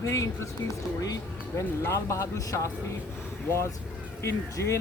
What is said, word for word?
Very interesting story. When Lal Bahadur Shastri was in jail